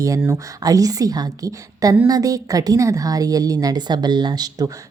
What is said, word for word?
ಯನ್ನು ಅಳಿಸಿ ಹಾಕಿ ತನ್ನದೇ ಕಠಿಣ ದಾರಿಯಲ್ಲಿ ನಡೆಸಬಲ್ಲಷ್ಟು